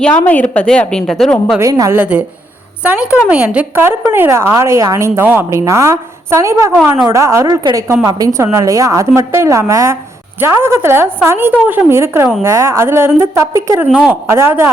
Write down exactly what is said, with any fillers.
செய்யாமல் இருப்பது அப்படின்றது ரொம்பவே நல்லது. சனிக்கிழமை அன்று கருப்பு நிற ஆடையை அணிந்தோம் அப்படின்னா சனி பகவானோட அருள் கிடைக்கும் அப்படின்னு சொன்னோம் இல்லையா. அது மட்டும் இல்லாமல் ஜாதகத்தில் சனி தோஷம் இருக்கிறவங்க அதுல இருந்து தப்பிக்கிறணும், அதாவது